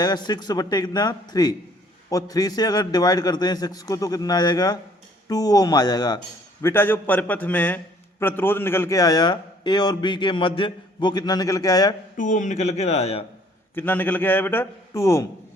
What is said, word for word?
जाएगा सिक्स बट्टे कितना थ्री, और थ्री से अगर डिवाइड करते हैं सिक्स को तो कितना आ जाएगा टू ओम आ जाएगा। बेटा जो परिपथ में प्रतिरोध निकल के आया ए और बी के मध्य वो कितना निकल के आया टू ओम निकल के आया। कितना निकल के आया बेटा टू ओम।